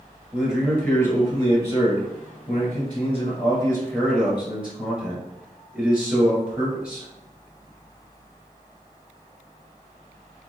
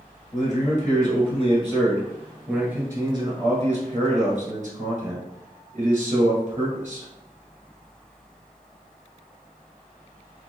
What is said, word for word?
When the dream appears openly absurd, when it contains an obvious paradox in its content, it is so on purpose.